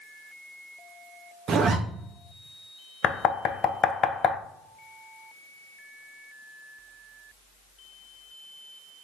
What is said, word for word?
(no speech)